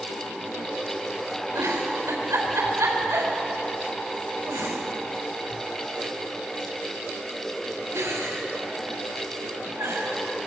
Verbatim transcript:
(no speech)